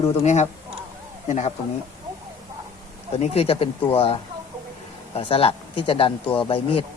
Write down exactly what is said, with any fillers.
ดูตรงนี้ครับนี่นะครับตรงนี้ตัวนี้คือจะเป็นตัวสลักที่จะดันตัวใบมีด